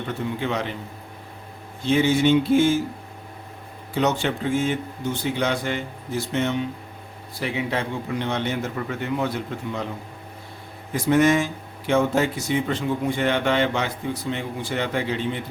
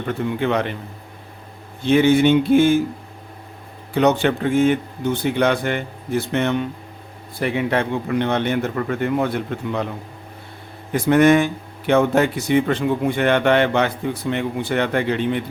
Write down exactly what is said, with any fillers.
प्रतिबिंब के बारे में। ये रीजनिंग की क्लॉक चैप्टर की ये दूसरी क्लास है जिसमें हम सेकेंड टाइप को पढ़ने वाले हैं, दर्पण प्रतिबिंब और जल प्रतिबिंब वालों। इसमें क्या होता है, किसी भी प्रश्न को पूछा जाता है, वास्तविक समय को पूछा जाता है, घड़ी में